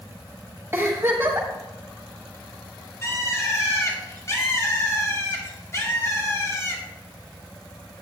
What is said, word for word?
(no speech)